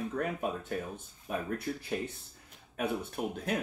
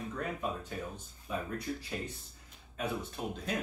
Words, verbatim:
Grandfather Tales by Richard Chase, as it was told to him.